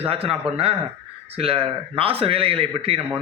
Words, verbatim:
ஏதாச்சும் நான் பண்ண சில நாச வேலைகளை பற்றி நம்ம